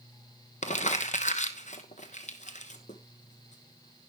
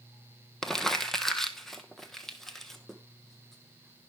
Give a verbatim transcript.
(no speech)